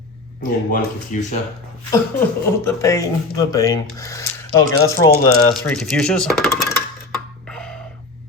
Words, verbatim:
And one Kafuchsia. The pain, the pain. Okay, let's roll the three Kafuchsias.